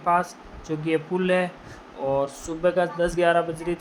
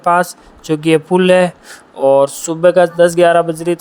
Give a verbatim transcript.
पास जो कि ये पुल है और सुबह का दस ग्यारह बज रही